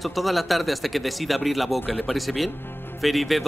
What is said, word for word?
toda la tarde hasta que decida abrir la boca, ¿le parece bien? Feridedo